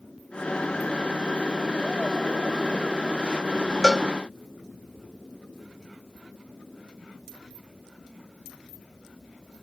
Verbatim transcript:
(no speech)